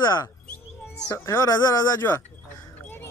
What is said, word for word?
Raza, raza, raza, jua.